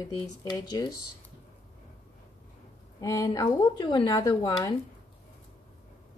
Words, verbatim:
these edges, and I will do another one